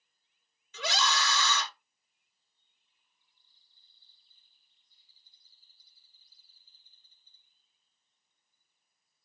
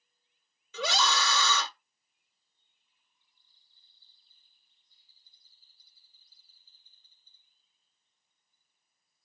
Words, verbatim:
(no speech)